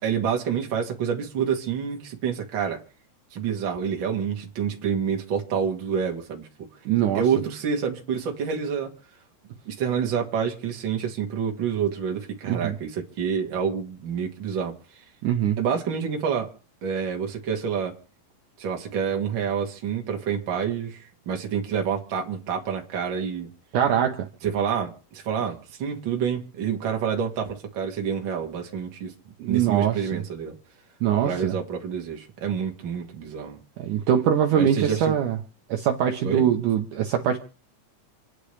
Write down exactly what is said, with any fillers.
Ele basicamente faz essa coisa absurda assim, que se pensa, cara, que bizarro. Ele realmente tem um desprendimento total do ego, sabe? Tipo, é Nossa. outro ser, sabe? Tipo, ele só quer realizar, externalizar a paz que ele sente, assim, pro, pros outros, velho. Eu fiquei, Uhum. caraca, isso aqui é algo meio que bizarro. É Uhum. basicamente alguém falar, é, você quer, sei lá, sei lá, você quer um real assim pra ficar em paz, mas você tem que levar um ta- um tapa na cara e Caraca. você fala, ah, você fala, ah, sim, tudo bem. E o cara vai lá e dá um tapa na sua cara e você ganha um real. Basicamente isso. Nesse mesmo Nossa. experimento, tá ligado? Pra realizar Nossa. o próprio desejo. É muito, muito bizarro. Então, Mas você provavelmente já. essa essa parte do, Oi? do essa parte